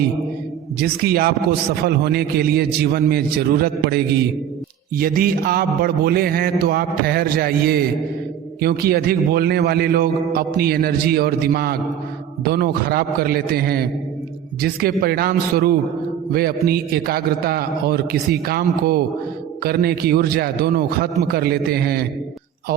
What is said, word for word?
जिसकी आपको सफल होने के लिए जीवन में जरूरत पड़ेगी। यदि आप बड़बोले हैं तो आप ठहर जाइए, क्योंकि अधिक बोलने वाले लोग अपनी एनर्जी और दिमाग दोनों खराब कर लेते हैं, जिसके परिणाम स्वरूप वे अपनी एकाग्रता और किसी काम को करने की ऊर्जा दोनों खत्म कर लेते हैं।